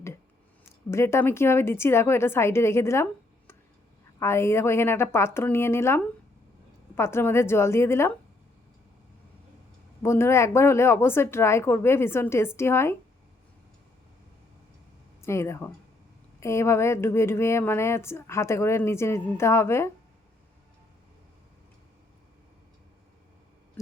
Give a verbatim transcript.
ব্রেডটা আমি কীভাবে দিচ্ছি দেখো, এটা সাইডে রেখে দিলাম। আর এই দেখো এখানে একটা পাত্র নিয়ে নিলাম, পাত্রের মধ্যে জল দিয়ে দিলাম। বন্ধুরা একবার হলে অবশ্যই ট্রাই করবে, ভীষণ টেস্টি হয়। এই দেখো এইভাবে ডুবিয়ে ডুবিয়ে মানে হাতে করে নিচে নিতে হবে।